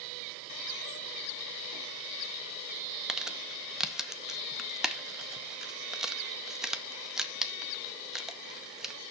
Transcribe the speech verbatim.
(no speech)